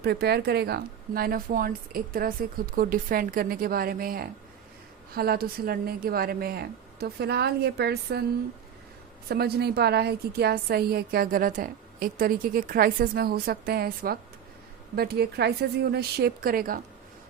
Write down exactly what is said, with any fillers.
Prepare करेगा। Nine of wands एक तरह से खुद को डिफेंड करने के बारे में है, हालातों से लड़ने के बारे में है। तो फिलहाल ये पर्सन समझ नहीं पा रहा है कि क्या सही है क्या गलत है। एक तरीके के क्राइसिस में हो सकते हैं इस वक्त, बट ये क्राइसिस ही उन्हें शेप करेगा